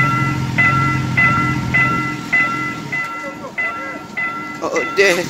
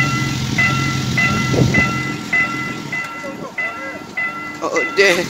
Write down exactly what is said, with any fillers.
Oo, de.